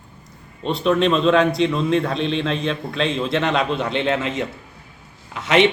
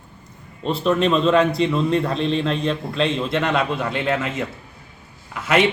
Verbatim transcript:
ऊसतोडणी मजुरांची नोंदणी झालेली नाही आहे, कुठल्याही योजना लागू झालेल्या नाही आहेत. हाही